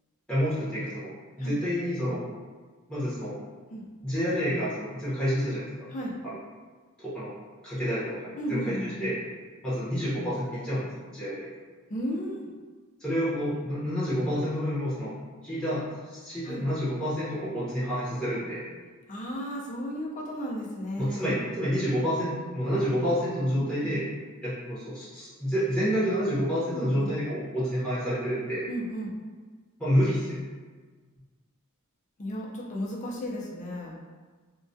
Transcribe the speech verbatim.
や、もう一つ言うとその、はい。絶対にその、まずその、うん。ジェイアールエー がその全部回収するじゃないですか。はい。あの、とあの、掛けであるかわかんない。全部回うんうん。収して、まずにじゅうごパーセント引いちゃうんですよ、ジェイアールエー が。うーん。それをこの、ななじゅうごパーセント分をその、引いた引いたはい。ななじゅうごパーセントをこうオッズに反映させるんで。ああ、そういうことなんですもうつまね。りつまりにじゅうごパーセントもうななじゅうごパーセントの状態で、やもうそう、すすぜ全額ななじゅうごパーセントの状うんうん。態でこうオッズに反映されてるんで。うんうん。ま、無理っすよ。いや、ちょっと難しいですね。